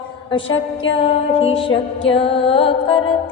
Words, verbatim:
अशक्य हि शक्य करते.